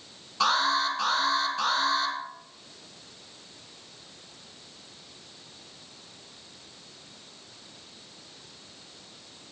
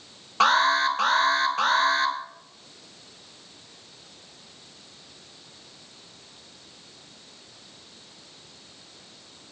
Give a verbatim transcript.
(no speech)